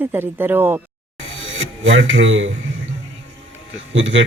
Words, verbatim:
ಉಪಸ್ಥಿತರಿದ್ದರು.